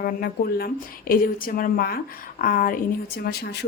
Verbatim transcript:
রান্না করলাম। এই যে হচ্ছে আমার মা আর ইনি হচ্ছে আমার শাশুড়ি।